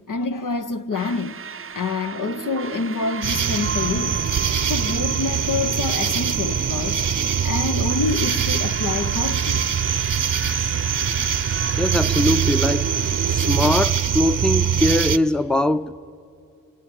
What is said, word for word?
and requires a planning and also involves the clinical use. So both methods are essential, of course, and only if they apply thoughtfully. Yes, absolutely. Like smart clothing care is about